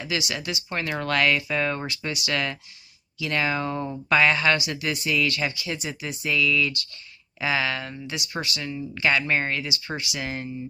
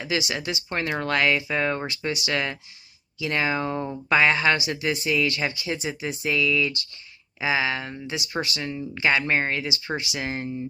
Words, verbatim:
this at this point in their life, oh, we're supposed to, you know, buy a house at this age, have kids at this age. Um, this person got married. This person